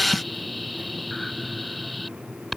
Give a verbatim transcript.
(no speech)